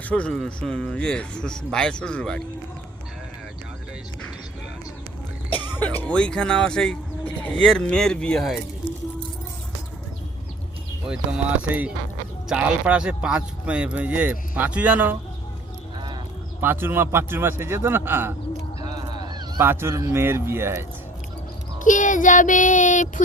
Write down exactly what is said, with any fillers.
শ্বশুর ইয়ে ভাইয়ের শ্বশুর বাড়ি ওইখানে সেই ইয়ের মেয়ের বিয়ে হয়েছে ওই তোমার সেই চালপাড়া সে পাঁচ ইয়ে পাঁচু জানো পাঁচুর মা পাঁচুর মা সে যেত না পাঁচুর মেয়ের বিয়ে হয়েছে কে যাবে।